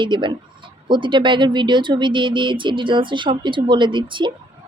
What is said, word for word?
দেবেন। প্রতিটা ব্যাগের ভিডিও ছবি দিয়ে দিয়েছি, ডিটেলসে সব কিছু বলে দিচ্ছি।